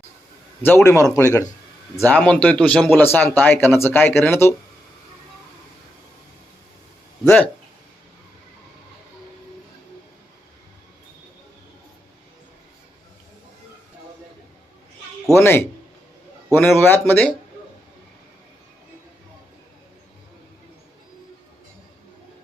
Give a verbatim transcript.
जा उडी मारून पलीकडे जा म्हणतोय तू. शंभूला सांगता ऐकानाचं काय करे ना तू. जा कोण आहे कोण आहे बाबा आतमध्ये.